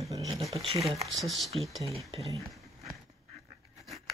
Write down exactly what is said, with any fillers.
Agora já dá para tirar essas fitas aí, peraí.